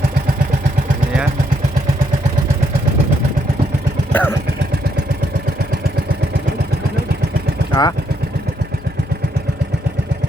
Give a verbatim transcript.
Ayan. Ha?